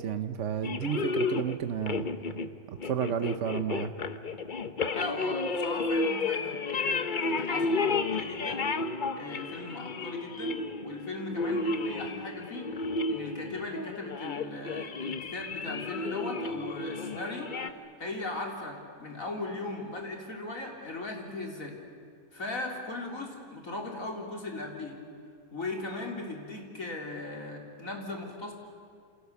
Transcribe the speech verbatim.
يعني، فاديني فكرة كده ممكن اتفرج عليه فعلا معاه. لا هو بصراحة فيلم عبقري جدا، والفيلم كمان ليه أحلى حاجة فيه إن الكاتبة اللي كتبت الكتاب بتاع الفيلم دوت أو السيناريو هي عارفة من أول يوم بدأت فيه الرواية الرواية هتنتهي إزاي، ففي كل جزء مترابط أوي بالجزء اللي قبليه، وكمان بتديك نبذة مختصرة